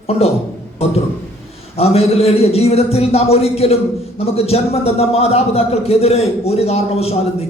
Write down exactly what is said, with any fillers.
ഉണ്ടോ? ഒത്തും ആ മേഖലയിലെ ജീവിതത്തിൽ നാം ഒരിക്കലും നമുക്ക് ജന്മം തന്ന മാതാപിതാക്കൾക്കെതിരെ ഒരു കാരണവശാലും